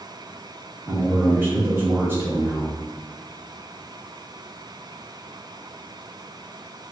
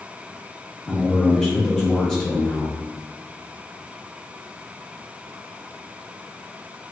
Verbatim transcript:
And Lord, I just put those words to them now.